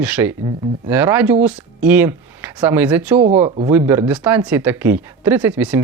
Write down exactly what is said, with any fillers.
більший радіус, і саме із-за цього вибір дистанції такий тридцять, вісімдесят,